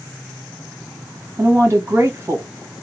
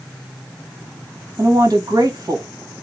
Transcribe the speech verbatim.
And I want a grateful